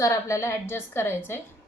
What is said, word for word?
तर आपल्याला ॲडजस्ट करायचं आहे.